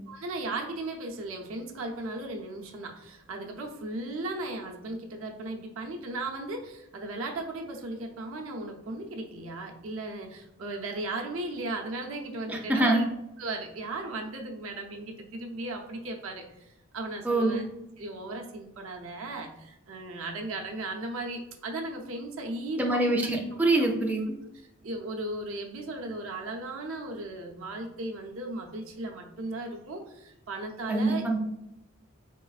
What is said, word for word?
நான் யார்கிட்டயுமே பேசல. என் ஃப்ரெண்ட்ஸ் கால் பண்ணாலும் ரெண்டு நிமிஷம் தான். அதுக்கப்புறம் ஃபுல்லா நான் என் ஹஸ்பண்ட் கிட்ட தான் இருப்பேன். நான் இப்படி பண்ணிட்டு நான் வந்து அத விளையாட்டா கூட இப்ப சொல்லி கேட்பேன். அம்மா நான் உனக்கு பொண்ணு கிடைக்கலையா? இல்ல அ வேற யாருமே இல்லையா? அதனால தான் என்கிட்ட வந்துட்டேனா? திட்டுவாரு. யார் வந்ததுக்கு மேடம் என்கிட்ட திரும்பி அப்படி கேட்பாரு. அப்ப நான் ஓ! சொல்லுவேன், சரி ஓவரா சீன் போடாத. அ அடங்கு அடங்கு அந்த மாரி அதான் நாங்க ஃப்ரெண்ட்ஸா இந்த ஈவன் மாரி விஷயம். புரியுது, புரியுது. இ ஒரு ஒரு எப்படி சொல்றது? ஒரு அழகான ஒரு வாழ்க்கை வந்து மகிழ்ச்சியில மட்டும் தான் இருக்கும். பணத்தால கண்டிப்பா.